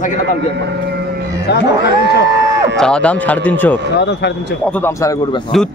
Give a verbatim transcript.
চাওয়া দাম সাড়ে তিনশো। কত দাম স্যার গরু বেচা?